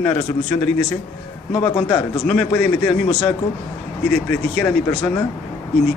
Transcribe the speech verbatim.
Una resolución del índice no va a contar, entonces no me puede meter al mismo saco y desprestigiar a mi persona